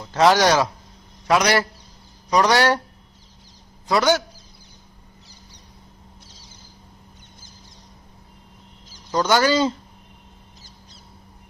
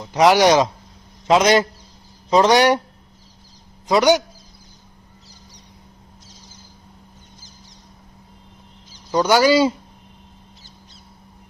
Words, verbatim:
ਠਹਿਰ ਜਾ ਯਾਰ, ਛੱਡ ਦੇ, ਛੋੜ ਦੇ, ਛੋੜ ਦੇ, ਛੋੜਦਾ ਕਿ ਨਹੀਂ?